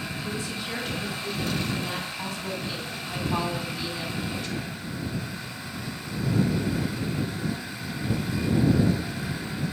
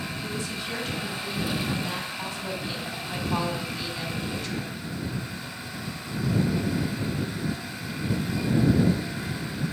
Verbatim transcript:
You would secure to her freedom from that possible pain by following the inevitable trail.